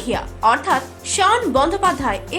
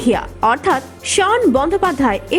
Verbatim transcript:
অর্থাৎ শাওন বন্দ্যোপাধ্যায়